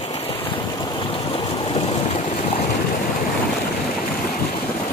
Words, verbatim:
(no speech)